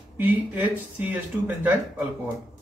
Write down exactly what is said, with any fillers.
P H C H two benzyl alcohol.